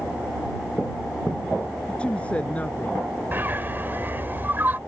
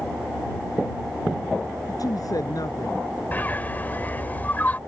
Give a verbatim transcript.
But you said nothing.